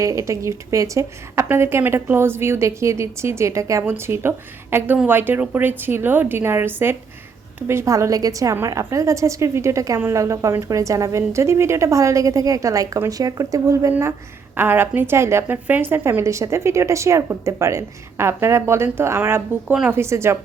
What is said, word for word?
এটা গিফট পেয়েছে। আপনাদেরকে আমি একটা ক্লোজ ভিউ দেখিয়ে দিচ্ছি যে এটা কেমন ছিল। একদম হোয়াইটের উপরে ছিল ডিনার সেট, তো বেশ ভালো লেগেছে আমার। আপনাদের কাছে আজকের ভিডিওটা কেমন লাগলো কমেন্ট করে জানাবেন। যদি ভিডিওটা ভালো লেগে থাকে একটা লাইক কমেন্ট শেয়ার করতে ভুলবেন না। আর আপনি চাইলে আপনার ফ্রেন্ডস অ্যান্ড ফ্যামিলির সাথে ভিডিওটা শেয়ার করতে পারেন। আপনারা বলেন তো আমার আব্বু কোন অফিসে জব